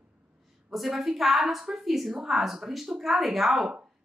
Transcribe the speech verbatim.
Você vai ficar na superfície, no raso. Para a gente tocar legal,